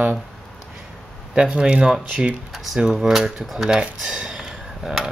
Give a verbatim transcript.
Uh, definitely not cheap silver to collect. Uh,